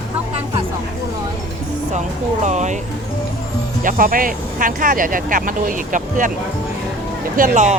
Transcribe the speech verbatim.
เท่ากันค่ะสองคู่ร้อยสองคู่ร้อยเดี๋ยวขอไปทานข้าวเดี๋ยวจะกลับมาดูอีกกับเพื่อนเดี๋ยวเพื่อนรอ